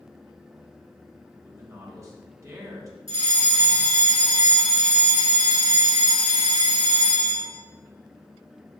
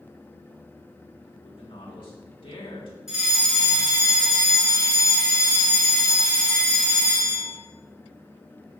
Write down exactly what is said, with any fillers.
The Nautilus dared to.